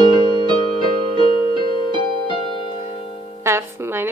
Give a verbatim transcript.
F minor